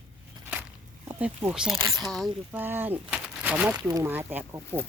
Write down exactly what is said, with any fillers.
เอาไปปลูกใส่กระถางอยู่บ้านก็มาจูงหมาแต่ก็ปลูก